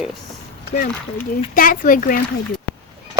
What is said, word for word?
Grandpa juice. That's what Grandpa juice.